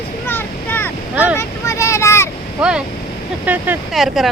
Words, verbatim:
Comment मध्ये येणार होय. तयार करा.